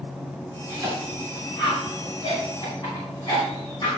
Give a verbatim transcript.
(no speech)